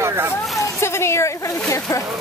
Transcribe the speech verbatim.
Tiffany, you're right in front of the camera.